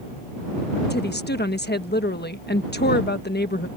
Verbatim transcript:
Teddy stood on his head literally and tore about the neighborhood.